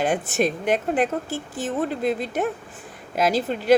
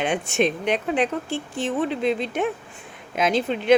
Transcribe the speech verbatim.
বেড়াচ্ছে। দেখো দেখো কি কিউট বেবিটা, রানী ফ্রুটিটা